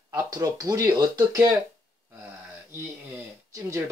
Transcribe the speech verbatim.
앞으로 불이 어떻게 이 찜질